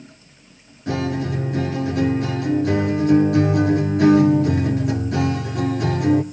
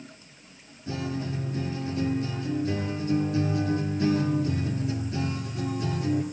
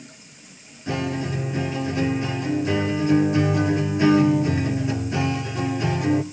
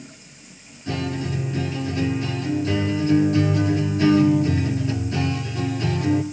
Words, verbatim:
(no speech)